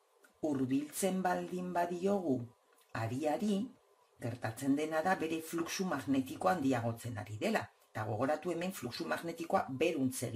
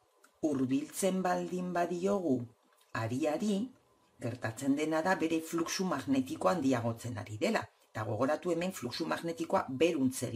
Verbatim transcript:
Hurbiltzen baldin badiogu ariari, gertatzen dena da bere fluxu magnetiko handiagotzen ari dela. Eta gogoratu hemen fluxu magnetikoa beruntz